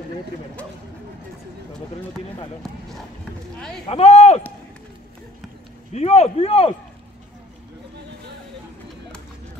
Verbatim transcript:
Viene primero. Los otros no tienen balón. ¡Vamos! ¡Vivos, vivos!